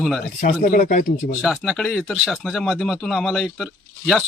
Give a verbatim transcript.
होणार आहे. शासनाकडे काय तुमची मागणी? शासनाकडे इतर शासनाच्या माध्यमातून आम्हाला एकतर या